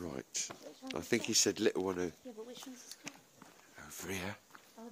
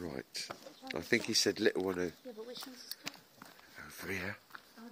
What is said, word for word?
Right. I think he said little one. Yeah, but which one's this got? Over here.